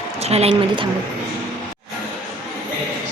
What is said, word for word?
चला लाईनमध्ये थांबू.